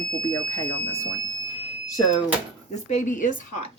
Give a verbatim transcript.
we'll be okay on this one. So this baby is hot.